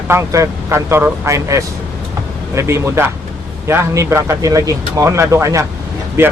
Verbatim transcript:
Datang ke kantor A N S lebih mudah ya. Ini berangkatin lagi, mohonlah doanya biar